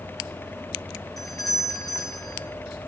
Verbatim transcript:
(no speech)